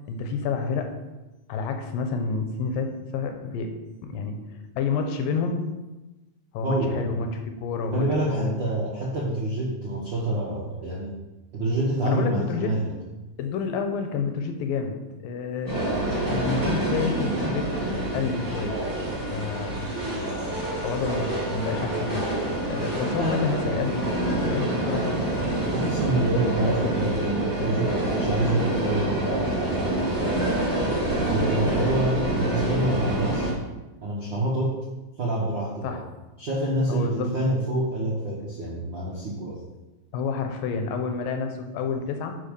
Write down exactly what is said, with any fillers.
انت في سبع فرق، على عكس مثلا السنين اللي فاتت يعني اي ماتش بينهم هو ماتش اه حلو، ماتش فيه كوره خلي وماتش بالك، فيه. حتى حتى بتروجيت ماتشاتها يعني، بتروجيت ما انا بقول اتعامل لك مع بتروجيت الزمالك. الدور الاول كان بتروجيت جامد، آه الدور الثاني بتروجيت قل شويه. آه، وضعه مبقاش احسن حاجه، آه، بس هو عامه لسه هيقل شويه. بحس ان الدوري اتعصب يعني، بتروجيت مش عايز ياخد الدوري وخلاص يعني. اللي هو بالنسبه لهم الحماس، انا مش ههبط فالعب براحتي. صح. شاف الناس هو اللي بالظبط بتتخانق كده. فوق، قال لك فاكس يعني، مع نفسيكوا بقى. هو حرفيا اول ما لقى نفسه في اول تسعه